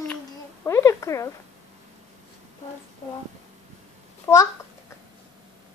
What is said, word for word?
Where the crowd? Walk. Walk.